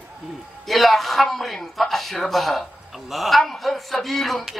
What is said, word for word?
ila xamrin fa ashrabaha am hal sabilun